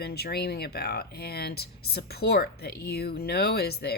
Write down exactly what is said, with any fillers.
been dreaming about, and support that you know is there.